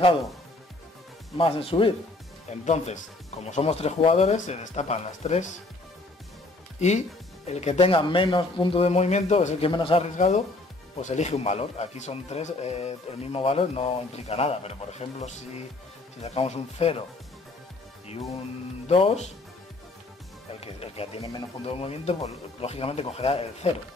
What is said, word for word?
más en subir. Entonces, como somos tres jugadores, se destapan las tres y el que tenga menos puntos de movimiento es el que menos ha arriesgado, pues elige un valor. Aquí son tres, eh, el mismo valor no implica nada, pero por ejemplo si, si sacamos un cero y un dos, el que, el que tiene menos puntos de movimiento, pues lógicamente cogerá el cero.